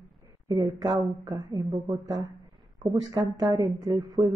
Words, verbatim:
en el Cauca, en Bogotá. ¿Cómo es cantar entre el fuego